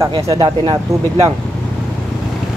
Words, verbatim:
kaya sa dati na tubig lang.